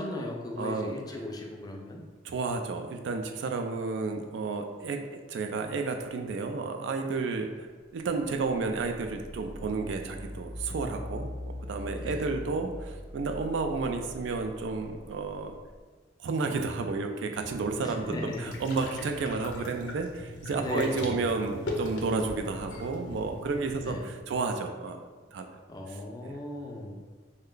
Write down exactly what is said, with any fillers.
좋아하나요? 그 후에 이제 어 일찍 오시고 그러면? 좋아하죠. 일단 집사람은 어 애 제가 애가 둘 인데요. 어 아이들 일단 제가 오면 아이들을 좀 보는 게 자기도 수월하고 어 그다음에 애들도 맨날 엄마하고만 있으면 좀 어 혼나기도 하고 이렇게 같이 놀 사람들도 네. 엄마 귀찮게만 하고 그랬는데 이제 아빠가 일찍 네. 오면 좀 놀아 주기도 하고 뭐 그런 게 있어서 네. 좋아하죠. 어 다들. 네. 어.